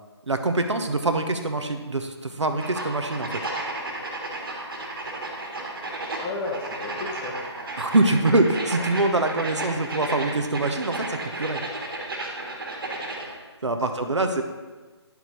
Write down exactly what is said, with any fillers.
la compétence de fabriquer cette machine, de, de fabriquer cette machine en fait. Ah, tu peux, si tout le monde a la connaissance de pouvoir fabriquer cette machine, en fait, ça coûte plus rien. À partir de là, c'est